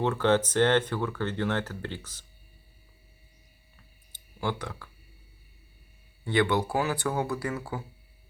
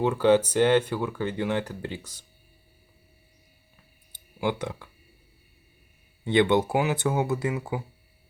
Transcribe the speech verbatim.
Фигурка от си ай, фигурка від United Bricks. Отак. Є балкон у цього будинку.